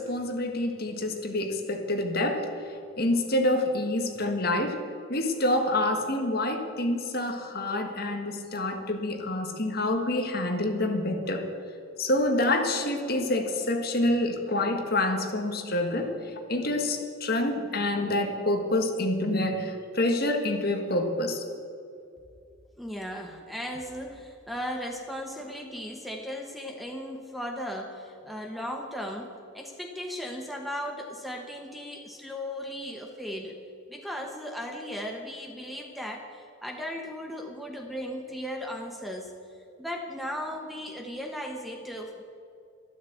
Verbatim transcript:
responsibility teaches to be expected depth instead of ease from life. We stop asking why things are hard and start to be asking how we handle them better. So that shift is exceptional, quite transforms struggle into strength and that purpose into a pressure into a purpose. Yeah, as uh, responsibility settles in, in for the uh, long term, expectations about certainty slowly fade because earlier we believed that adulthood would bring clear answers, but now we realize it